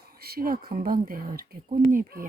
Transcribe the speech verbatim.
시가 금방 돼요. 이렇게 꽃잎이